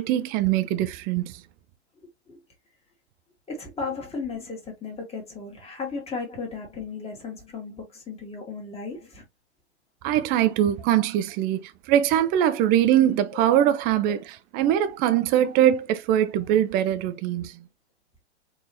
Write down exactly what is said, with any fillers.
Tea can make a difference. It's a powerful message that never gets old. Have you tried to adapt any lessons from books into your own life? I try to consciously. For example, after reading The Power of Habit, I made a concerted effort to build better routines.